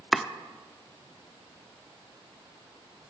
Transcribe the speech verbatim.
(no speech)